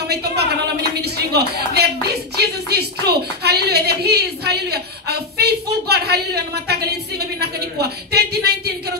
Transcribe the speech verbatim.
may come back and all the ministry go. That this Jesus is true. Hallelujah. That he is, hallelujah, a faithful God. Hallelujah. No matter what twenty nineteen